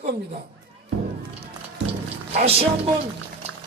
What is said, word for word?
겁니다. 다시 한번